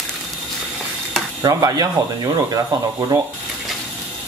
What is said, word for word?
然后把腌好的牛肉给它放到锅中。